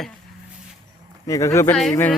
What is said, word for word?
นี่ก็คือเป็นอีกหนึ่ง